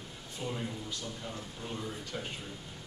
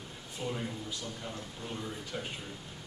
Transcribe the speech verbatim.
floating over some kind of rotary texture